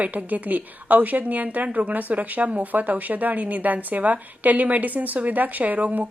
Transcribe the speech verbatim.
बैठक घेतली. औषध नियंत्रण, रुग्ण सुरक्षा, मोफत औषधं आणि निदान सेवा, टेलिमेडिसिन सुविधा, क्षयरोग